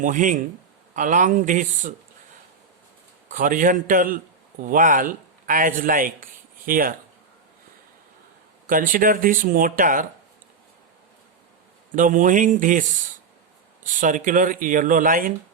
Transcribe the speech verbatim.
moving along this horizontal wall as like here. Consider this motor, the moving this circular yellow line